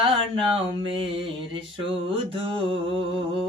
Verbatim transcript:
নামের শুধু